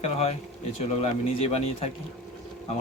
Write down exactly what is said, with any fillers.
কেন হয় এই চুলাগুলো আমি নিজে বানিয়ে থাকি।